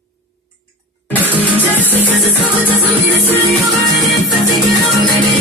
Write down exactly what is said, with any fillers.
Just because it's over doesn't mean it's really over, and if I think it over, maybe